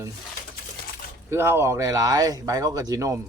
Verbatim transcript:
คือเขาออกได้หลายใบเขากระถินม